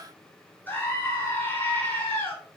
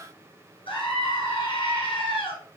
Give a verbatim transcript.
(no speech)